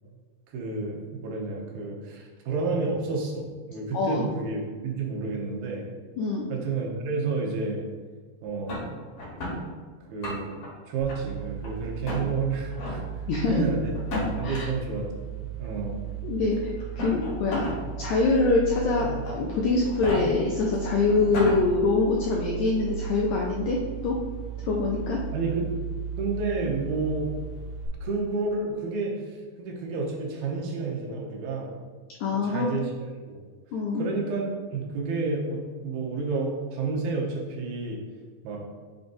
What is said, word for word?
그 뭐라 해야 되나 그 불안함이 없었어. 왜 그때도 어, 그게 왠지 모르겠는데 음, 하여튼 그래서 이제 어 그 좋았지. 그 그렇게 한번 그게 참 좋았지. 어 근데 그 뭐야 자유를 찾아 보딩 스쿨에 있어서 자유로운 것처럼 얘기했는데 자유가 아닌데 또 들어보니까 아니 그 근데 뭐 그거를 그게 근데 그게 어차피 자는 시간이잖아 우리가 잘 아, 때 지내는 거. 음, 그러니까 그게 어, 뭐 우리가 밤새 어차피 막